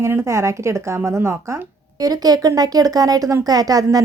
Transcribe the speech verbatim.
എങ്ങനെയാണ് തയ്യാറാക്കിയിട്ട് എടുക്കാമെന്ന് നോക്കാം. ഈ ഒരു കേക്ക് ഉണ്ടാക്കിയെടുക്കാനായിട്ട് നമുക്ക് ഏറ്റവും ആദ്യം തന്നെ